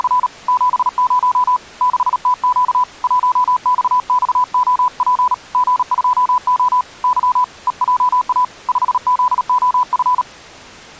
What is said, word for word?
(no speech)